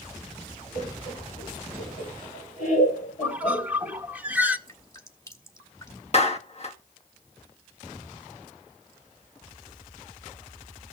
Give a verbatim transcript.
(no speech)